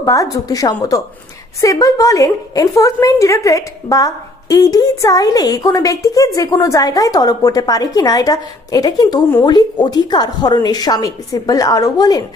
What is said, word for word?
বা যুক্তিসম্মত। সিব্বল বলেন, enforcement directorate বা ইডি চাইলে কোনো ব্যক্তিকে যে কোনো জায়গায় তলব করতে পারে কিনা এটা এটা কিন্তু মৌলিক অধিকার হরণের শামিল। সিব্বল আরো বলেন,